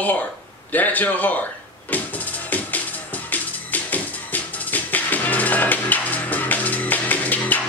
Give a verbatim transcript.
Hard. That jump hard.